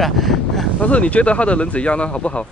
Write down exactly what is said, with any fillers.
但是你觉得他的人怎样呢？好不好？